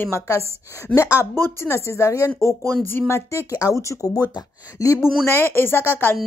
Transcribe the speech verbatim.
makasi mais aboti na césarienne okondima te ke auti kobota libumu na ye ezaka ka